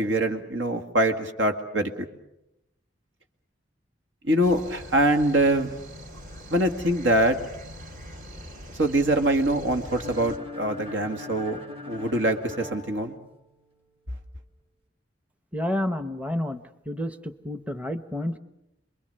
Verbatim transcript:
where you know fight start very quick. You know, and uh, when I think that, so these are my you know own thoughts about uh, the game. So would you like to say something on? Yeah, yeah, man. Why not? You just put the right points.